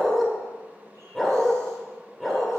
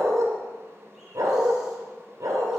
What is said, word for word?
(no speech)